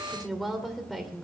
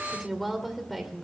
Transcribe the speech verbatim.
Put in a well-buttered baking